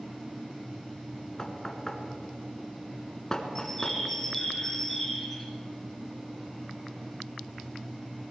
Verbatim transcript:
(no speech)